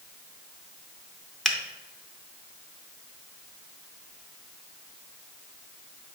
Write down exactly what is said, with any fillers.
(no speech)